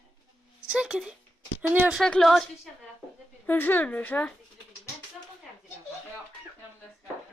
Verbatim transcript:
Säkert. Den är såklart. Den skjuter sig.